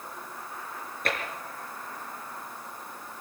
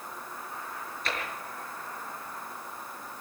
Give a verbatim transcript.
(no speech)